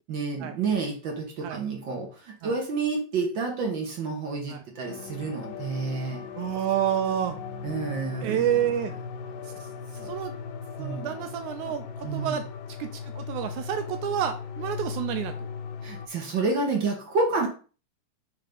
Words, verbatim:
ねはい。ね、行った時とはい。かにこう、「おはい。やすみ」って言った後にスマホをいじっはい。てたりするので。ああ。うーん。ええ。そのその旦那様のうん。言葉がチクチク言葉が刺さることは、今のとこそんなになく？さ、それがね、逆効果